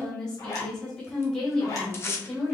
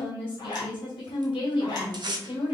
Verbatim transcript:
on this species has become gaily ornamented in order